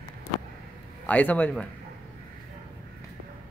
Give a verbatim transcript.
आई समझ में?